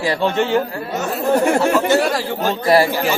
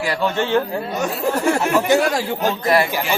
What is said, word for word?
kìa con chứ chứ. Con chứ đó là dục một kìa.